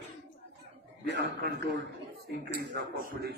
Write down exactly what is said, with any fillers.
the uncontrolled increase of population